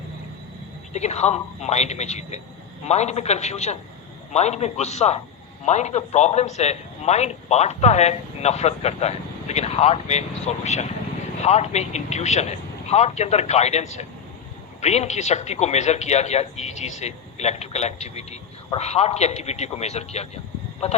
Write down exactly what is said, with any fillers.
लेकिन हम माइंड में जीते, माइंड में कंफ्यूजन, माइंड में गुस्सा, माइंड में प्रॉब्लम्स है, माइंड बांटता है, नफरत करता है, लेकिन हार्ट में सॉल्यूशन है, हार्ट में इंट्यूशन है, हार्ट के अंदर गाइडेंस है। ब्रेन की शक्ति को मेजर किया गया ईजी से, इलेक्ट्रिकल एक्टिविटी, और हार्ट की एक्टिविटी को मेजर किया गया।